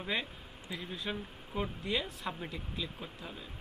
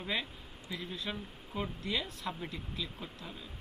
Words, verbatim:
Verification code দিয়ে সাবমিটে click করতে হবে।